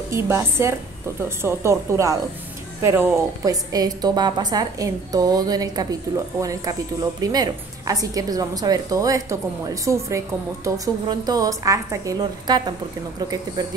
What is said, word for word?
y va a ser torturado. Pero pues esto va a pasar en todo en el capítulo o en el capítulo primero. Así que pues vamos a ver todo esto, cómo él sufre, cómo todos sufren todos hasta que lo rescatan, porque no creo que esté perdido.